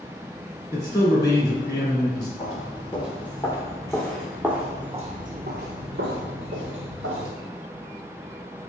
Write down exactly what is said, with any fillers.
It still remains a preeminent